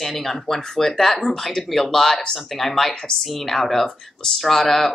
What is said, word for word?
standing on one foot. That reminded me a lot of something I might have seen out of La Strada